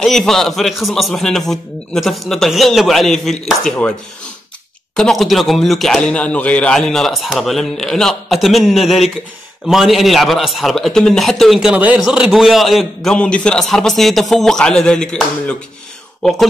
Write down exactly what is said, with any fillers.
اي فريق خصم اصبحنا نفوت نتغلب عليه في الاستحواذ. كما قلت لكم ملوكي علينا ان نغير، علينا راس حربه. لم انا اتمنى ذلك ماني ان يلعب راس حربه، اتمنى حتى وان كان ضعيف جربوا يا جاموندي في راس حربه سيتفوق على ذلك الملوكي. وقلت